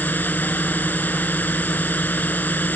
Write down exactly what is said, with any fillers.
(no speech)